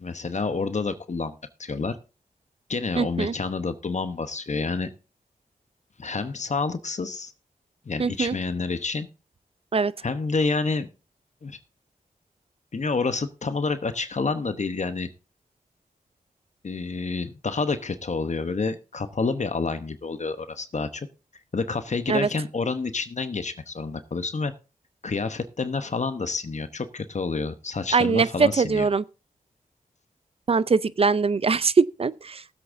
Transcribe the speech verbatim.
Mesela orada da kullanmak diyorlar. Gene Hı o hı. mekana da duman basıyor. Yani hem sağlıksız Hı yani hı. içmeyenler için Evet. hem de yani bilmiyorum orası tam olarak açık alan da değil yani Ee, daha da kötü oluyor. Böyle kapalı bir alan gibi oluyor orası daha çok. Ya da kafeye girerken Evet. oranın içinden geçmek zorunda kalıyorsun ve kıyafetlerine falan da siniyor. Çok kötü oluyor. Ay Saçlarına falan nefret siniyor. ediyorum. Ben tetiklendim gerçekten.